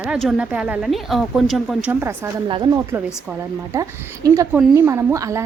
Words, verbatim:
జొన్న పేలాలని కొంచెం కొంచెం ప్రసాదం లాగా నోట్లో వేసుకోవాలన్నమాట. ఇంకా కొన్ని మనము అలా